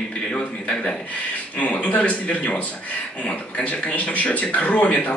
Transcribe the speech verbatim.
перелетами и так далее. Вот. Ну, даже если вернется. Вот. В конечном счете, кроме того,